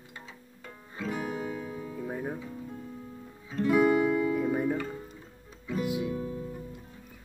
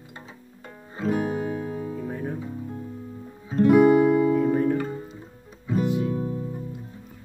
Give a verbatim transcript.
E minor, A minor, G.